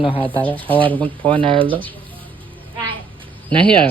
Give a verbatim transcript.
હા તારે સવારમાં ફોન આવેલો નહીં આવ્યો.